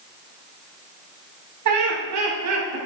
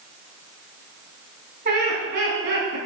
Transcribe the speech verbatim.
(no speech)